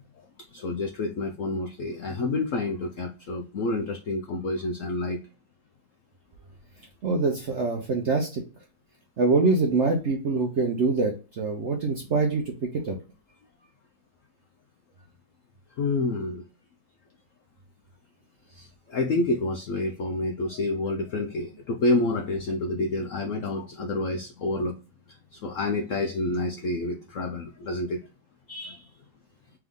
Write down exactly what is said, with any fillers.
So just with my phone mostly. I have been trying to capture more interesting compositions and light. Oh, that's uh, fantastic. I've always admired people who can do that. Uh, what inspired you to pick it up? Hmm. I think it was a way for me to see world differently, to pay more attention to the detail I might out otherwise overlook. So and it ties in nicely with travel, doesn't it?